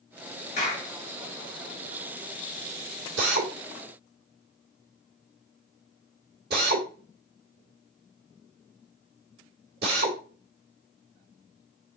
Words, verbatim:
(no speech)